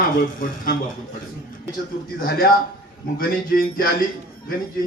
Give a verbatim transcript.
थांबवा पण थांबवा पण पडेल. चतुर्थी झाल्या, मग गणेश जयंती आली. गणेश जयंती